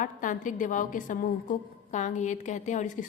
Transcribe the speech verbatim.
आठ तांत्रिक देवाओं के समूह को कांगयेत कहते हैं और इसकी